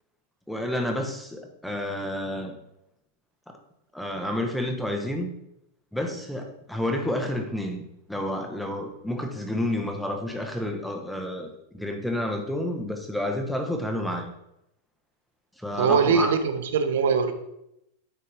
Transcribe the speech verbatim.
وقال انا بس آه آه اعملوا فيها اللي انتوا عايزينه، بس هوريكم اخر اتنين. لو لو ممكن تسجنوني وما تعرفوش اخر ال- آه، جريمتين انا عملتهم، بس لو عايزين تعرفوا تعالوا معايا. طب هو فراحوا ليه ليه مع كان مصر ان هو يوريك؟